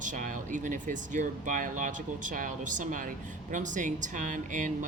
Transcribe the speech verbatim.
child, even if it's your biological child or somebody. But I'm saying time and money.